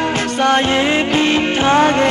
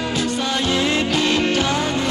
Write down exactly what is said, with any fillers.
စာရေးပြီးထား